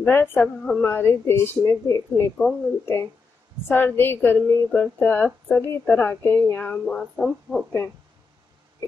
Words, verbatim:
वह सब हमारे देश में देखने को मिलते हैं। सर्दी, गर्मी, बरसात सभी तरह के यहाँ मौसम होते हैं।